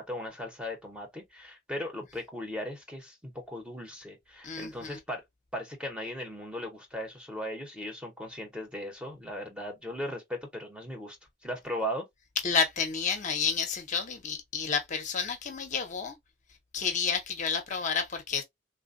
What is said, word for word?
una salsa de tomate, pero lo peculiar es que es un poco dulce. Entonces Ujú. pa- parece que a nadie en el mundo le gusta eso, solo a ellos, y ellos son conscientes de eso. La verdad, yo les respeto, pero no es mi gusto. ¿Sí la has probado? La tenían ahí en ese Jollibee y la persona que me llevó quería que yo la probara porque